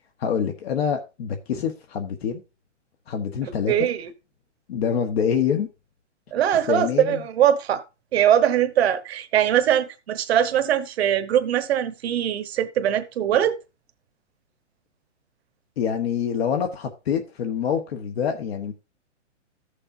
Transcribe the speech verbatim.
هقول لك انا بتكسف حبتين، حبتين ثلاثه. اوكي. ده مبدئيا. لا خلاص ثانيا، تمام، واضحة، يعني واضح ان انت يعني مثلا ما تشتغلش مثلا في جروب مثلا في ست بنات وولد. يعني لو انا اتحطيت في الموقف ده، يعني